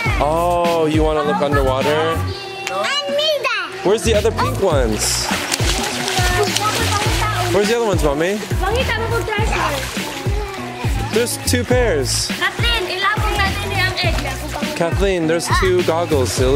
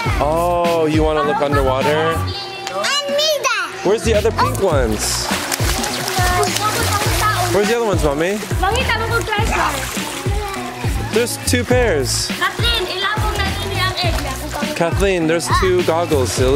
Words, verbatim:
Oh, you want to look underwater? Where's the other pink ones? Where's the other ones, Mommy? There's two pairs. Kathleen, there's two goggles, silly.